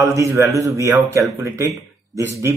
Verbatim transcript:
all these values we have calculated this dip